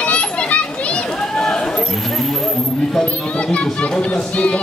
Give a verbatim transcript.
On n'oublie pas bien entendu de se replacer dans